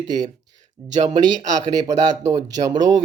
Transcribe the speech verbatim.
રીતે જમણી આંખને પદાર્થનો જમણો